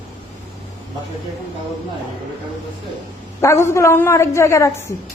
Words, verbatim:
কাগজগুলো অন্য আরেক জায়গায় রাখছি।